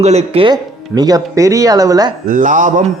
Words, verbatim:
உங்களுக்கு மிக பெரிய அளவில் லாபம்